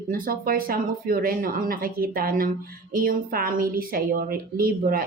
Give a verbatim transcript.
No, so for some of you rin, no, ang nakikita ng iyong family sa iyo, Libra,